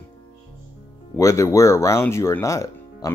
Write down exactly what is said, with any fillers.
whether we're around you or not.